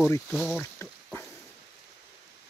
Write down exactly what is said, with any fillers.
ritorto.